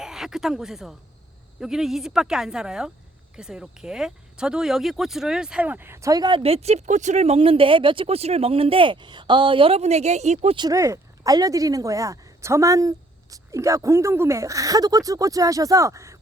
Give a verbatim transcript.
깨끗한 곳에서, 여기는 이 집밖에 안 살아요. 그래서 이렇게 저도 여기 고추를 사용, 저희가 몇 집 고추를 먹는데 몇 집 고추를 먹는데 어, 여러분에게 이 고추를 알려드리는 거야. 저만, 그러니까 공동구매, 하도 고추 고추 하셔서